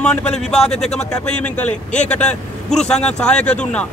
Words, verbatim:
සාමාන්‍ය පෙළ විභාග දෙකම කැපවීමෙන් කළේ. ඒකට ගුරු සංඝම් සහායකය දුන්නා.